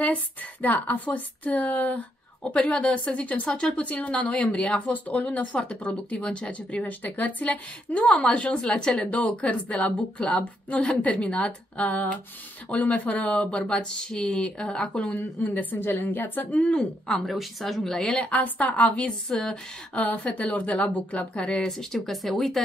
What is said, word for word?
rest, da, a fost uh, o perioadă, să zicem, sau cel puțin luna noiembrie, a fost o lună foarte productivă în ceea ce privește cărțile. Nu am ajuns la cele două cărți de la Book Club, nu le-am terminat, uh, O lume fără bărbați și uh, Acolo unde sângele îngheață, nu am reușit să ajung la ele. Asta aviz uh, fetelor de la Book Club, care știu că se uită.